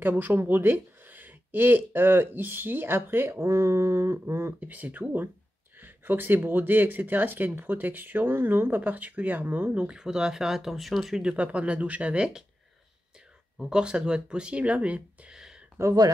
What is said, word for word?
cabochon brodé. Et euh, ici, après, on, on... et puis c'est tout. Hein. Il faut que c'est brodé, et cetera. Est-ce qu'il y a une protection? Non, pas particulièrement. Donc, il faudra faire attention ensuite de ne pas prendre la douche avec. Encore, ça doit être possible, hein, mais euh, voilà.